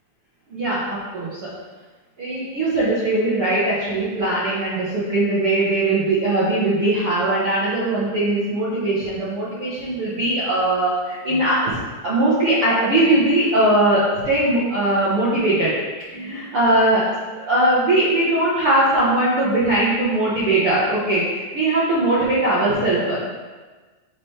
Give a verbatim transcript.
Yeah, of course. Y- You said is really right. Actually, planning and discipline, the way they will be, uh, we will be have, and another one thing is motivation. The motivation will be uh, in us. Uh, mostly, I, we will be uh, stay mo- uh, motivated. Uh, s- uh, we we don't have someone to behind to motivate. Uh, okay, we have to motivate ourselves.